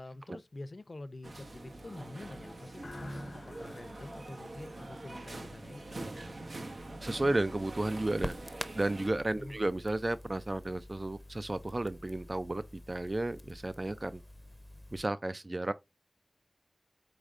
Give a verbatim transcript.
Mmm, terus biasanya kalau di ChatGPT tuh nanya nanya apa sih, Mas? Apakah random atau mungkin ada filter tadi? Sesuai dengan kebutuhan juga ada, dan juga random juga. Misalnya saya penasaran dengan sesu sesuatu hal dan pengen tahu banget detailnya, ya saya tanyakan. Misal kayak sejarah